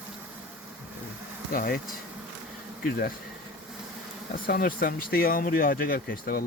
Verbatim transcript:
Gayet güzel. Ya sanırsam işte yağmur yağacak arkadaşlar.